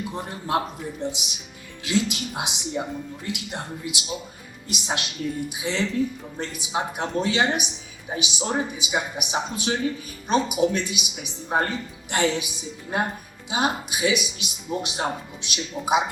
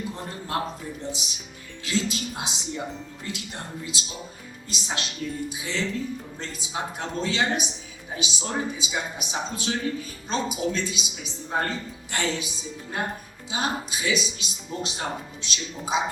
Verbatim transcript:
გორელ მაყურებელს რითი ასიამოვნო, რითი დავივიწყო ის საშინელი დღეები, რომელიც მათ გამოიარეს და ის სწორედ ეს გახდა საფუძველი, რომ კომედიის ფესტივალი დაეერსებინა და დღეს ის მოგზაურობს შემოკარგლად.